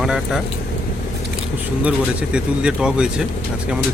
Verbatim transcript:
আমরা একটা খুব সুন্দর করেছে, তেঁতুল দিয়ে টক হয়েছে আজকে আমাদের